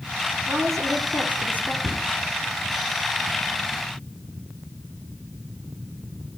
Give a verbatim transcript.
Alles in het vet.